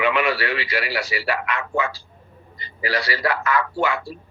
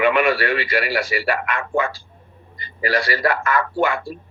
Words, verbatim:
programa nos debe ubicar en la celda A cuatro. En la celda A cuatro